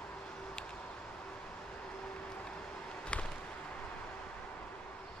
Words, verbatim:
(no speech)